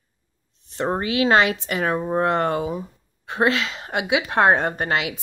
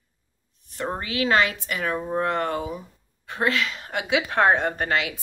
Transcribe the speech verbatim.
three nights in a row, a good part of the nights